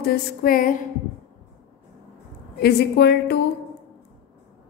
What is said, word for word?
the square is equal to